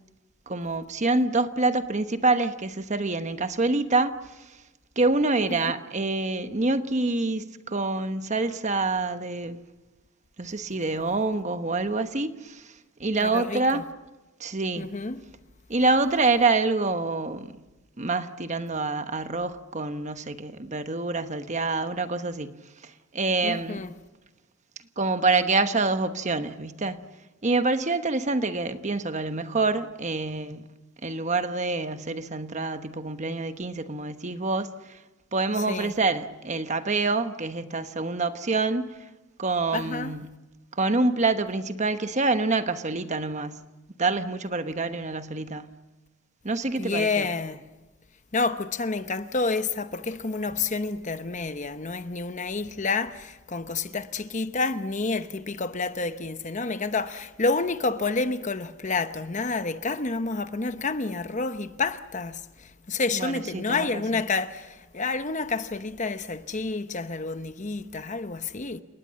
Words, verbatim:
como opción dos platos principales que se servían en cazuelita, que uno era eh, ñoquis con salsa de, no sé si de hongos o algo así, y la Era otra, rico. sí, Ujú. y la otra era algo más tirando a arroz con no sé qué, verduras salteadas, una cosa así. Eh, Ujú. como para que haya dos opciones, ¿viste? Y me pareció interesante que pienso que a lo mejor, eh, en lugar de hacer esa entrada tipo cumpleaños de quince, como decís vos, podemos Sí. ofrecer el tapeo, que es esta segunda opción, Ajá. con, con un plato principal que sea en una cazuelita nomás. Darles mucho para picar en una cazuelita. No sé qué te pareció. Bien. No, escucha, me encantó esa porque es como una opción intermedia, no es ni una isla con cositas chiquitas ni el típico plato de quince, ¿no? Me encantó. Lo único polémico, los platos, nada de carne, vamos a poner cami, arroz y pastas. No sé, yo me Bueno, te- sí, ¿no tenés hay alguna, razón. ca- alguna cazuelita de salchichas, de albondiguitas, algo así?